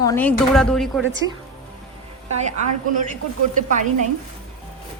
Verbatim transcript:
অনেক দৌড়াদৌড়ি করেছি, তাই আর কোনো রেকর্ড করতে পারি নাই।